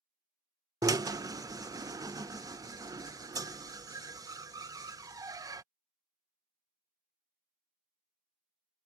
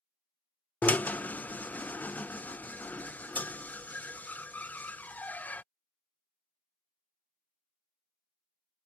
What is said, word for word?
(no speech)